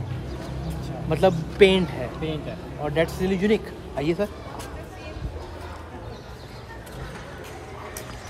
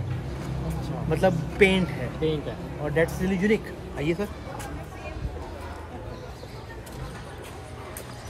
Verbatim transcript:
अच्छा। मतलब पेंट है पेंट है और दैट्स रियली यूनिक। आइए सर।